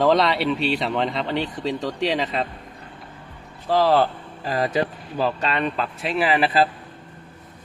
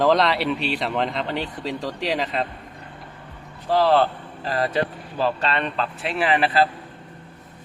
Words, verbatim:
ลาวาร่า เอ็น พี สามร้อยนะครับอันนี้คือเป็นตัวเตี้ยนะครับก็จะบอกการปรับใช้งานนะครับ